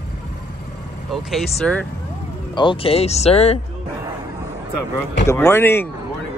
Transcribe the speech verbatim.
Okay, sir. Okay, sir. What's up, bro? Good morning.